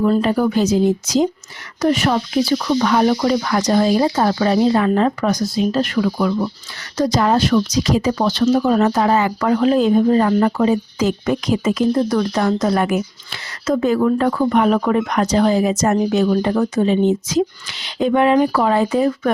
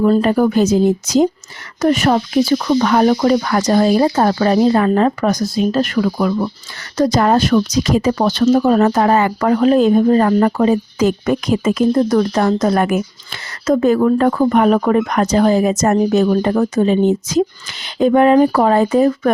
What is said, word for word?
বেগুনটাকেও ভেজে নিচ্ছি। তো সব কিছু খুব ভালো করে ভাজা হয়ে গেলে তারপরে আমি রান্নার প্রসেসিংটা শুরু করব। তো যারা সবজি খেতে পছন্দ করে না তারা একবার হলেও এভাবে রান্না করে দেখবে, খেতে কিন্তু দুর্দান্ত লাগে। তো বেগুনটা খুব ভালো করে ভাজা হয়ে গেছে, আমি বেগুনটাকেও তুলে নিচ্ছি। এবার আমি কড়াইতে